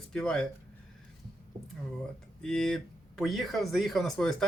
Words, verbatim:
співає. От. І поїхав, заїхав на свою станцію.